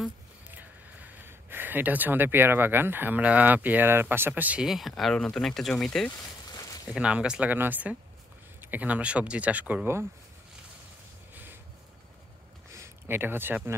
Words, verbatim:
এটা হচ্ছে আমাদের পেয়ারা বাগান। আমরা পেয়ারার পাশাপাশি আরও নতুন একটা জমিতে এখানে আম গাছ লাগানো আছে, এখানে আমরা সবজি চাষ করব। এটা হচ্ছে আপনার